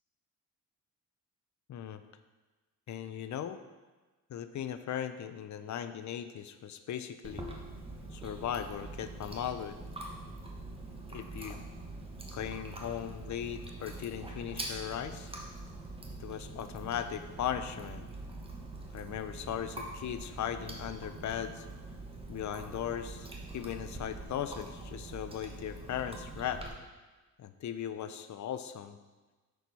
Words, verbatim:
Mm. And you know, Filipino parenting in the nineteen eighties was basically survive or get mamalued. If you came home late or didn't finish your rice, it was automatic punishment. I remember stories of kids hiding under beds, behind doors, even inside closets just to avoid their parents' wrath. And T V was so awesome.